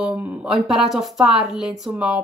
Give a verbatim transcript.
ho imparato a farle, insomma ho